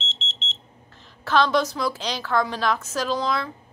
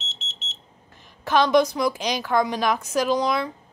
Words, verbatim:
Combo smoke and carbon monoxide alarm.